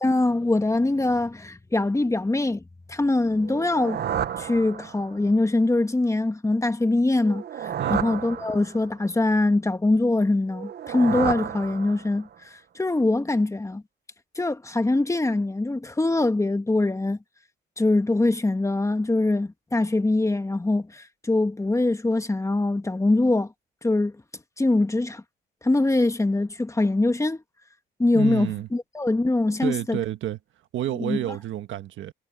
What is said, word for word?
像我的那个表弟表妹，他们都要去考研究生，就是今年可能大学毕业嘛，然后都没有说打算找工作什么的，他们都要去考研究生。就是我感觉啊，就好像这两年就是特别多人，就是都会选择就是大学毕业，然后就不会说想要找工作，就是进入职场，他们会选择去考研究生。你有没有你嗯，有那种相对似的感对对，我有我也有这种感觉。